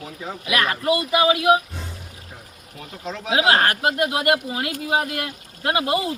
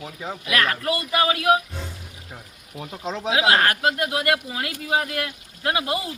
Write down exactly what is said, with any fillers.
phone કેમ એટલે આટલો ઉતાવળ્યો ફોન તો કરો બરાબર હાથ પગ દે દો દે પાણી પીવા દે તને બહુ